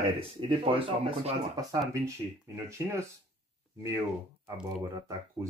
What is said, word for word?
E depois então, vamos pessoal, continuar. Se passar vinte minutinhos, meu abóbora tá cozinhando.